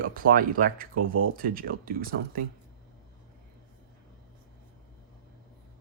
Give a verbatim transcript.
apply electrical voltage, it'll do something.